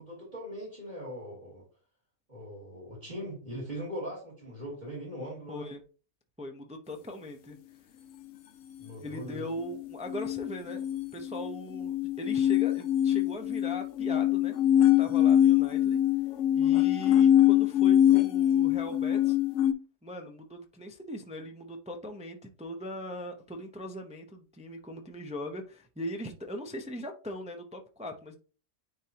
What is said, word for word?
mudou totalmente, né? O, o, o time. E ele fez um golaço no último jogo também, bem no ângulo, né? Foi, foi, mudou totalmente. Ele Mudou mesmo. deu. Agora você vê, né? O pessoal. Ele chega, ele chegou a virar piada, né? Ele tava lá no United. E quando foi pro Real Betis, mano, mudou, que nem se disse, né? Ele mudou totalmente toda, todo o entrosamento do time, como o time joga. E aí eles. Eu não sei se eles já estão, né, no top quatro, mas